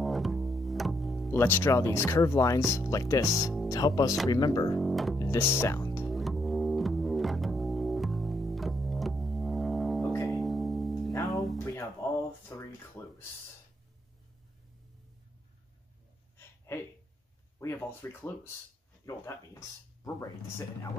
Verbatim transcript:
Let's draw these curved lines like this to help us remember this sound. Okay, now we have all three clues. Hey, we have all three clues. You know what that means? We're ready to sit in our